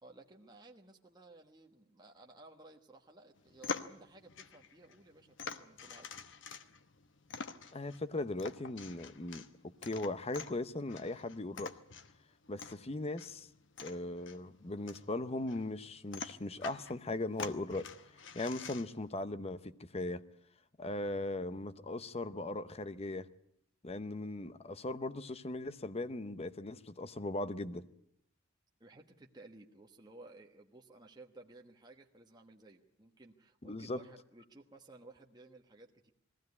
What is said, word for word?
اه لكن عادي الناس كلها يعني ايه، ما- انا انا من رايي بصراحه لا، لو انت حاجه بتفهم فيها قول يا باشا، اتكلم وكل حاجه. هي الفكرة دلوقتي إن إن أوكي، هو حاجة كويسة إن أي حد يقول رأيه، بس في ناس آه، بالنسبة لهم مش مش مش أحسن حاجة إن هو يقول رأي. يعني مثلا مش متعلم بما فيه الكفاية، آه، متأثر بآراء خارجية. لأن من آثار برضو السوشيال ميديا السلبية إن بقت الناس بتتأثر ببعض جدا. حته التقليد، بص اللي هو إيه، بص انا شايف ده بيعمل حاجه فلازم اعمل زيه. ممكن ممكن واحد بالظبط. بتشوف مثلا واحد بيعمل حاجات كتير